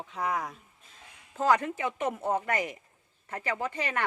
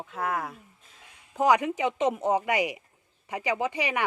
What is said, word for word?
ค่ะพ่อถึงเจ้าต้มออกได้ถ้าเจ้าบ่เทน้